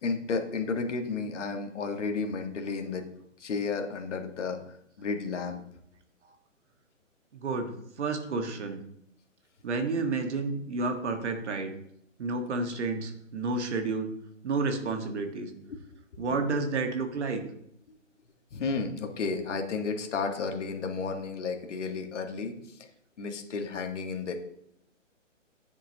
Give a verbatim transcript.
Inter- interrogate me, I am already mentally in the chair under the grid lamp. Good. First question. When you imagine your perfect ride, no constraints, no schedule, no responsibilities, what does that look like? Hmm, okay, I think it starts early in the morning, like really early. Mist still hanging in the